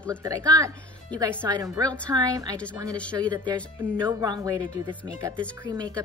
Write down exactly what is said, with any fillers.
look that I got. You guys saw it in real time. I just wanted to show you that there's no wrong way to do this makeup. This cream makeup